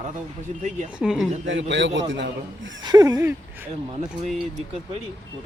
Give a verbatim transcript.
મારા તો પછી થઈ ગયા મને થોડી દિક્કત પડી